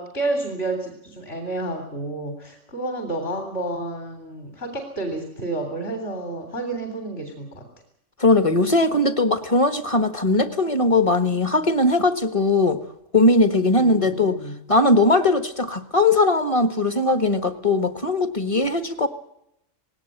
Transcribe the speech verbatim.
몇 개를 준비할지도 좀 애매하고 그거는 너가 한번 하객들 리스트 업을 해서 확인해 보는 게 좋을 것 같아. 그러니까 요새 근데 또 막 결혼식 가면 답례품 이런 거 많이 하기는 해가지고 고민이 되긴 했는데 또 음. 나는 너 말대로 진짜 가까운 사람만 부를 생각이니까 또 막 그런 것도 이해해 줄 것